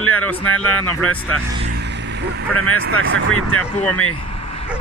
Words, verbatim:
Och snälla de flesta. För det mesta så skiter jag på mig